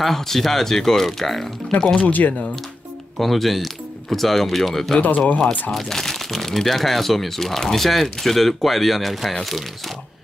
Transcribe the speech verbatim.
它其他的结构有改了。那光束键呢？光束键不知道用不用得到，就到时候会画叉这样。嗯，你等一下看一下说明书好了。你现在觉得怪的样，你要去看一下说明书。